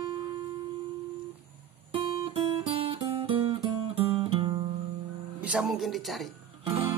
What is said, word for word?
Bisa mungkin dicari.